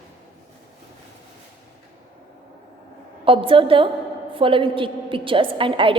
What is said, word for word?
Observe the following pictures and identify